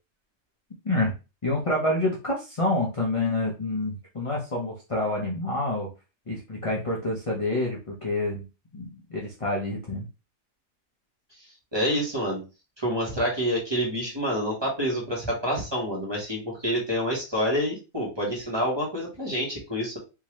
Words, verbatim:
É. E é um trabalho de educação também, né? Hum, Tipo, não é só mostrar o animal e explicar a importância dele, porque ele está ali, né? É isso, mano. Tipo, mostrar que aquele bicho, mano, não tá preso pra ser atração, mano, mas sim porque ele tem uma história e, pô, pode ensinar alguma coisa pra gente com isso.